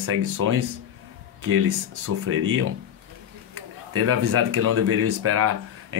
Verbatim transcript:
perseguições que eles sofreriam, tendo avisado que não deveriam esperar